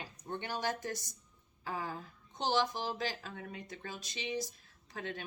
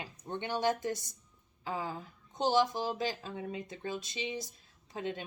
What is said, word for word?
We're going to let this uh, cool off a little bit. I'm going to make the grilled cheese, put it in